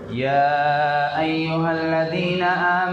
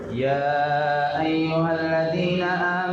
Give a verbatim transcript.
يا أيها الذين آمنوا